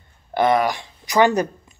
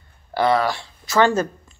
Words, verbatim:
uh, trying to